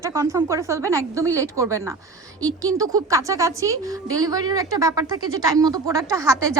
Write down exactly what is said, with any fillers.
এটা কনফার্ম করে ফেলবেন, একদমই লেট করবেন না। ঈদ কিন্তু খুব কাছাকাছি, ডেলিভারির একটা ব্যাপার থাকে যে টাইম মতো প্রোডাক্টটা হাতে